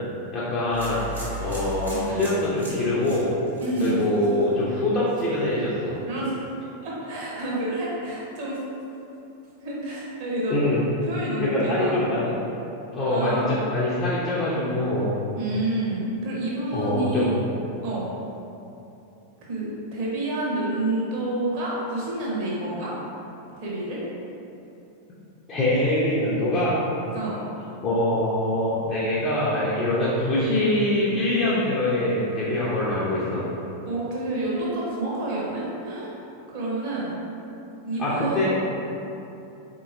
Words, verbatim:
약간 어 수염도 좀 기르고 그리고 좀 후덥지근해졌어. 아 그래? 좀 아니 너무 음. 표현이 너무 그러니까 웃긴 살이 좀 거야. 많이 어 많이 쪄 아. 많이 살이 쪄 가지고 음. 그리고 어 좀 이분이 어 그 데뷔한 연도가 구십 년대 인 건가? 데뷔를? 데뷔 연도가 어. 어 내가 알기로는 구십일 년도에 데뷔한 걸로 알고 있어. 어 되게 연도까지 정확하게 기억하네. 그러면은 아 근데 이분